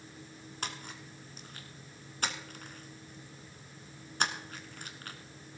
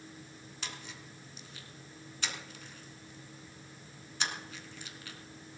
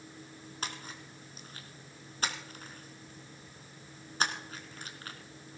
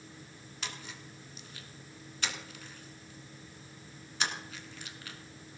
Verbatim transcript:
(no speech)